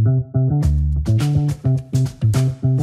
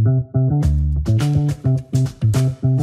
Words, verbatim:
(no speech)